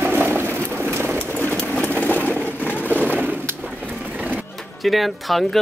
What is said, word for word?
今天堂哥